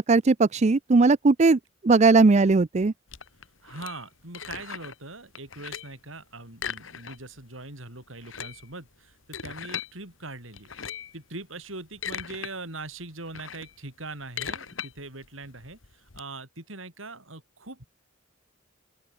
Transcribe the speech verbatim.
प्रकारचे पक्षी तुम्हाला कुठे बघायला मिळाले होते? हां, मग काय झालं होतं, एक वेळेस नाही का अ, मी जसं जॉइन झालो काही लोकांसोबत, तर त्यांनी एक ट्रिप काढलेली. ती ट्रिप अशी होती की म्हणजे अ, नाशिक जवळ नाही का एक ठिकाण आहे, तिथे वेटलँड आहे. अ, तिथे नाही का अ, खूप